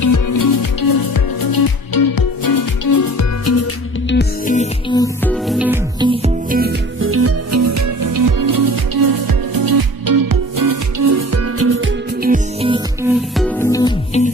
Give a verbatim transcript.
(no speech)